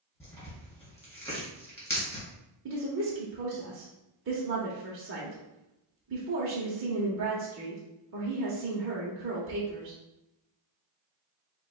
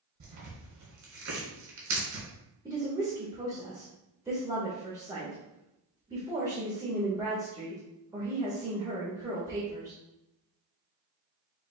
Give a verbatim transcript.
It is a risky process, this love at first sight. Before she has seen him in Bradstreet, or he has seen her in curl papers.